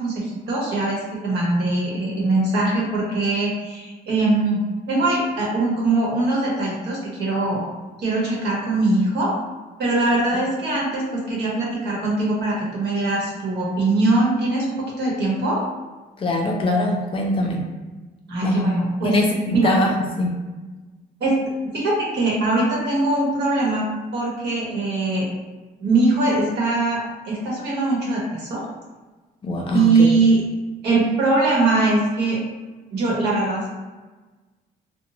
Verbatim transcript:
consejitos, ya ves que te mandé el mensaje porque, em, tengo ahí, ah, un como unos detallitos que quiero quiero checar con mi hijo, pero la verdad es que antes, pues, quería platicar contigo para que tú me dieras tu opinión, ¿tienes un poquito de tiempo? Claro, claro, cuéntame. Ay, qué Más bueno, ¿qué pues, mira necesitabas? Sí. es fíjate que ahorita tengo un problema porque, eh, mi hijo está está subiendo mucho de peso Guau, okey. y el problema es que yo, la verdad